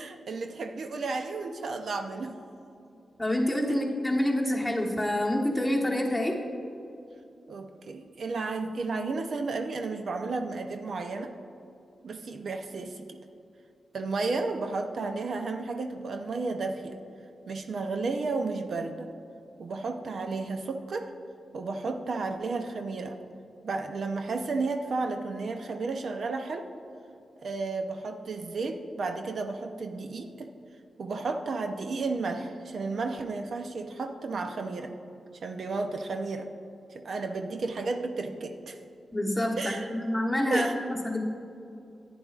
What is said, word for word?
اللي تحبيه قولي عليه وان شاء الله اعمله. طب انتي قلتي انك بتعملي بيتزا حلو، فممكن تقولي لي طريقتها ايه؟ اوكي، العج... العجينه سهله قوي، انا مش بعملها بمقادير معينه، بصي باحساسي كده. الميه بحط عليها، اهم حاجه تبقى الميه دافيه مش مغليه ومش بارده، وبحط عليها سكر، وبحط عليها الخميره. بقى لما احس ان هي اتفعلت وان هي الخميره شغاله حلو، أه بحط الزيت، بعد كده بحط الدقيق، وبحط على الدقيق الملح، عشان الملح ما ينفعش يتحط مع الخميره عشان بيموت الخميره. انا بديك الحاجات بالتركات. بالظبط، عشان لما اعملها مثلا